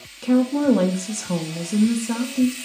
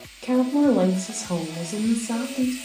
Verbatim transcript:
California Lynx's home is in the southeast